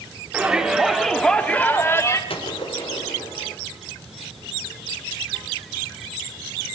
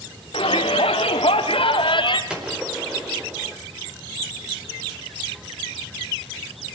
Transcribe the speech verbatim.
(no speech)